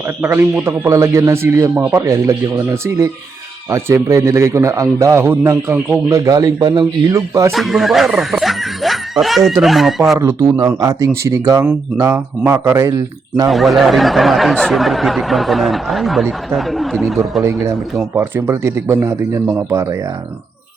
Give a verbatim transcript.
At nakalimutan ko pala lagyan ng sili yan mga par, kaya nilagyan ko na ng sili. At syempre nilagay ko na ang dahon ng kangkong na galing pa ng Ilog Pasig mga par. At eto na mga par, luto na ang ating sinigang na makarel na wala rin kamatis. Siyempre titikman ko na yan. Ay baliktad, tinidor pala yung ginamit ko mga par. Siyempre titikman natin yan mga par. Ayan.